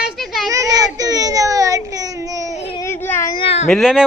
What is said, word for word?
मिलने